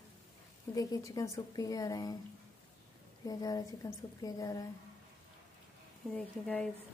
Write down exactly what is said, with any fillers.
देखिए chicken soup P जा रहे हैं, पिया जा रहा है चिकन सूप पिया जा रहा है। देखिए गाइस।